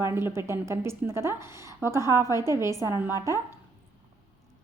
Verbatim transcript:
బాండిలో పెట్టాను, కనిపిస్తుంది కదా. ఒక హాఫ్ అయితే వేసాను అనమాట.